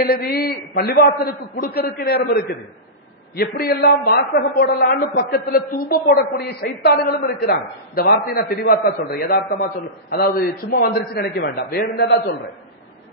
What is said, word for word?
எழுதி பள்ளிவாசலுக்கு கொடுக்கறதுக்கு நேரம் இருக்குது. எப்படி எல்லாம் வாசகம் போடலான்னு பக்கத்துல தூப போடக்கூடிய சைத்தானுகளும் இருக்கிறாங்க. இந்த வார்த்தையை நான் தெளிவா தான் சொல்றேன், யதார்த்தமா சொல்றேன். அதாவது சும்மா வந்துருச்சு நினைக்க வேண்டாம், வேணும்னு தான் சொல்றேன்.